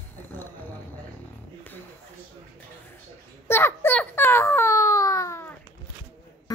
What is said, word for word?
Ah!